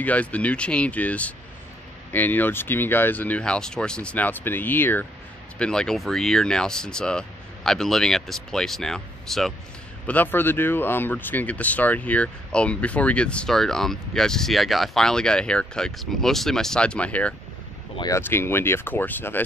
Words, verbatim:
you guys the new changes, and you know, just giving you guys a new house tour since now it's been a year. It's been like over a year now since uh, I've been living at this place now. So without further ado, um, we're just gonna get this started here. Oh, before we get started, um, you guys can see I got I finally got a haircut because mostly my sides of my hair. Oh my God, it's getting windy. Of course,